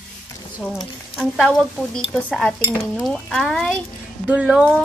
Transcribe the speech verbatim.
So, ang tawag po dito sa ating menu ay dulong